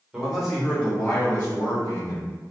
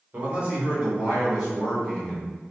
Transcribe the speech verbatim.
So unless he heard the wireless working and